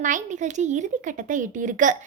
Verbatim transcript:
நைன்டிகள் இறுதி கட்டத்தை எட்டியிருக்கு.